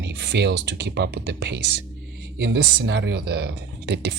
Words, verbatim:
he fails to keep up with the pace. In this scenario, the the